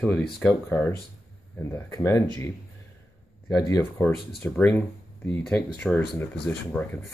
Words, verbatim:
utility scout cars and the command jeep. The idea, of course, is to bring the tank destroyers in a position where I can